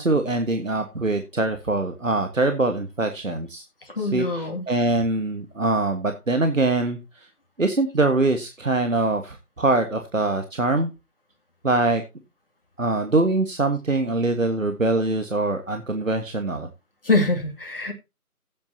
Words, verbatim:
to ending up with terrible, uh, terrible infections. Oh See, no. and uh, but then again, isn't the risk kind of part of the charm? Like uh, doing something a little rebellious or unconventional.